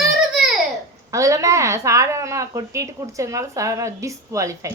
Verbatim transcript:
அது இல்லாமல் சாதகமாக கொட்டிட்டு குடிச்சதுனால சாதகம் டிஸ்குவாலிஃபை.